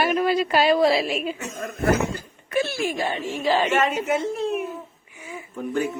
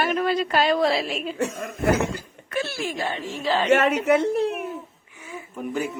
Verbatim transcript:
मागणं म्हणजे काय बोलायला कल्ली गाडी गाडी गाडी कल्ली पण ब्रेक